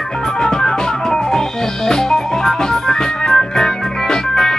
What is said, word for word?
(no speech)